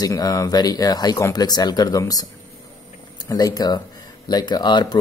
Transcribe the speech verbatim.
uh, very uh, high complex algorithms like uh, like uh, R